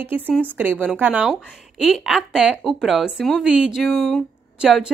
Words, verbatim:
que se inscreva no canal e até o próximo vídeo. Tchau, tchau!